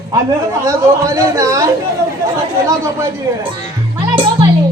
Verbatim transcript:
आलं दोघांनी ना तुला झोपायची वेळ